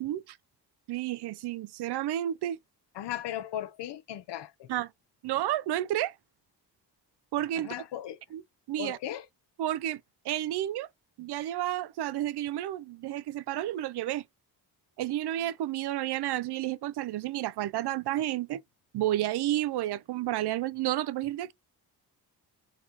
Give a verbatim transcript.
Dije, sinceramente. Ajá, pero por fin entraste. Ajá. No, no entré. Porque entonces, ¿por, mira, ¿por qué? Porque el niño ya lleva, o sea, desde que yo me lo, desde que se paró, yo me lo llevé. El niño no había comido, no había nada. Entonces yo le dije con Sandra, entonces mira, falta tanta gente, voy a ir, voy a comprarle algo. No, no te puedes ir de aquí.